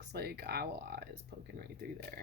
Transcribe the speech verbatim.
Looks like owl eyes poking right through there.